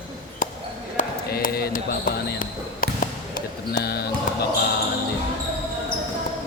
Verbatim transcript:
Eh, nagpapaano yan eh. Nagpapaano dito.